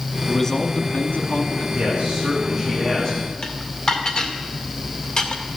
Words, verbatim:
The result depends upon... Yes, certainly she has.